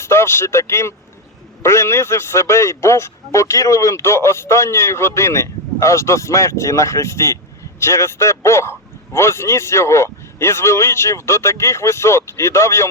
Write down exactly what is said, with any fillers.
ставши таким, принизив себе і був покірливим до останньої години, аж до смерті на хресті. Через те Бог возніс його і звеличив до таких висот і дав йому